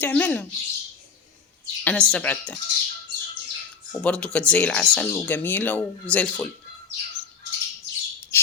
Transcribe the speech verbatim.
تعملها. أنا استبعدتها وبرضو كانت زي العسل وجميلة وزي الفل.